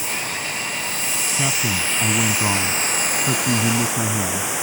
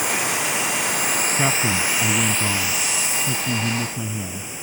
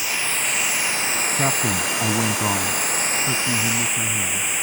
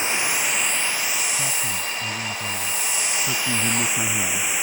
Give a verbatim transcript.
Captain, I went on, touching him with my hand.